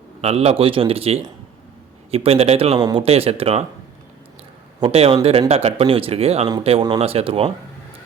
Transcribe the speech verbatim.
நல்லா கொதிச்சு வந்துருச்சு. இப்போ இந்த டயத்தில் நம்ம முட்டையை சேர்த்துறோம். முட்டையை வந்து ரெண்டாக கட் பண்ணி வச்சுருக்கு. அந்த முட்டையை ஒன்று ஒன்றா சேர்த்துருவோம்.